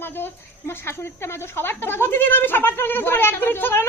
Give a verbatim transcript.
মাজো, তোমার শাশুড়িরটা মাজো, সবারটা মাজো। প্রতিদিন আমি সবার কাছে তোমার একদিন ইচ্ছা করে